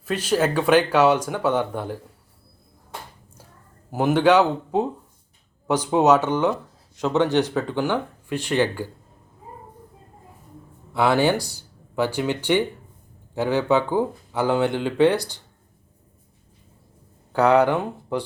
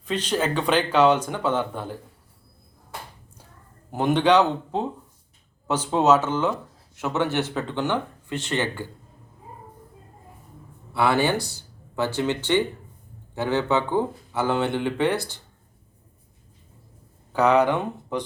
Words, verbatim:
Fish egg fry కావాల్సిన పదార్థాలు: ముందుగా ఉప్పు, పసుపు వాటర్లో శుభ్రం చేసి పెట్టుకున్న ఫిష్ ఎగ్, ఆనియన్స్, పచ్చిమిర్చి, కరివేపాకు, అల్లం వెల్లుల్లి పేస్ట్, కారం, పసుపు.